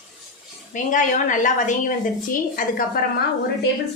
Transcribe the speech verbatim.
வெங்காயம் நல்லா வதங்கி வந்துருச்சு. அதுக்கப்புறமா ஒரு டேபிள்